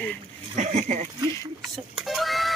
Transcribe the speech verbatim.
So,